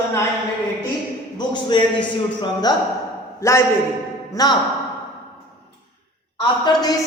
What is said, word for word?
nine hundred eighty books were issued from the library. Now, after this